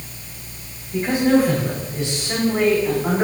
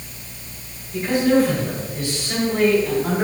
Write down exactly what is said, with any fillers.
Because Newfoundland is simply an under